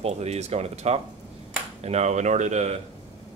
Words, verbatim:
Both of these going to the top. And now in order to